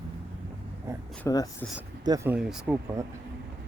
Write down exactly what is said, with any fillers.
Alright, so that's this, definitely the school part.